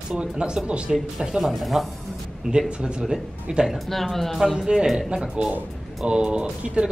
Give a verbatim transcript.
そういうなそういうことをしてきた人なんだな、でそれぞれでみたいな感じでなんかこう聞いてる